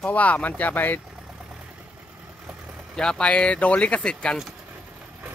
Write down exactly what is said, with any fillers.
เพราะว่ามันจะไปจะไปโดนลิขสิทธิ์กัน